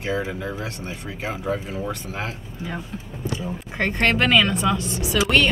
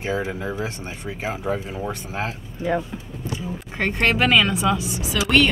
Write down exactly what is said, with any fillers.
scared and nervous and they freak out and drive even worse than that. Yep. So. Cray cray banana sauce. So we